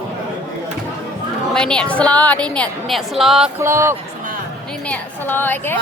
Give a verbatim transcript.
mày nẹt slo đi nẹt nẹt slo cloak đi nẹt slo cái